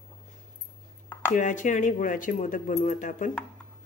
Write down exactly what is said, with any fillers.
तिळाचे आणि गुळाचे मोदक बनवू आता आपण।